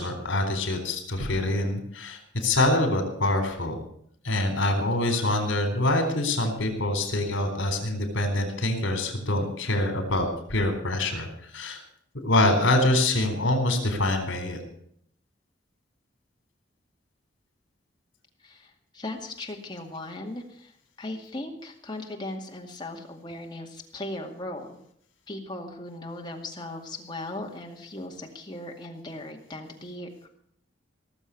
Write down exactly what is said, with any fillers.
attitudes to fit in. It's subtle but powerful. And I've always wondered, why do some people stick out as independent thinkers who don't care about peer pressure, while others seem almost defined by it? That's a tricky one. I think confidence and self awareness play a role. People who know themselves well and feel secure in their identity